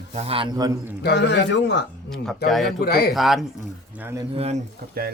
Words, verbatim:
ทหารเพิ่นเจ้าเงินสูงว่ะขอบใจทุกๆท่านนะเงินขอบใจ